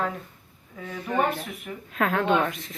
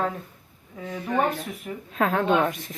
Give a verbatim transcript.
Yani e, duvar süsü. Duvar, duvar süsü.